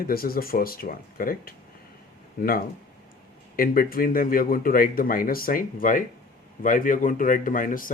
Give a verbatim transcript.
This is the first one, correct? Now, in between them, we are going to write the minus sign. Why? Why we are going to write the minus sign?